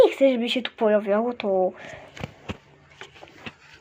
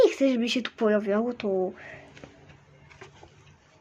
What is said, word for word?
nie chcę, żeby się tu pojawiało to.